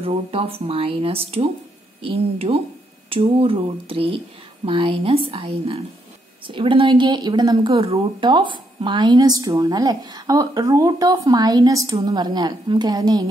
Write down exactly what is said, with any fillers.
root of minus two into two root three minus I എന്നാണ്. So ഇവിടെ നോക്കിയേ, ഇവിടെ നമുക്ക് റൂട്ട് ഓഫ് മൈനസ് ടു ആണ് അല്ലേ. അപ്പോൾ റൂട്ട് ഓഫ് മൈനസ് ടു എന്ന് പറഞ്ഞാൽ നമുക്ക് അതിനെ